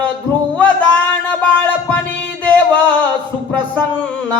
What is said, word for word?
ध्रुवदान बाळपणी देव सुप्रसन्न